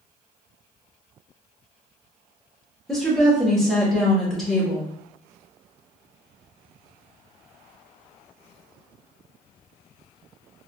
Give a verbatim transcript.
Mister Bethany sat down at the table.